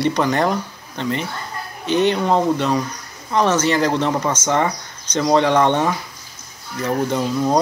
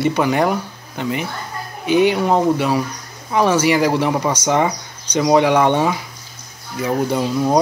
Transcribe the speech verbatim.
de panela também. E um algodão, uma lãzinha de algodão para passar. Você molha lá a lã de algodão no óleo.